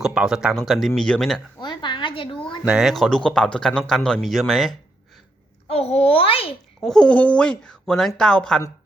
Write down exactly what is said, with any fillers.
กระเป๋าสตางค์น้องกันดิมีเยอะไหมเนี่ยโอ้ยปังอาจจะดูไหนขอดูกระเป๋าสตางค์น้องกันหน่อยมีเยอะไหมโอ้โหโอ้โหวันนั้นเก้าพัน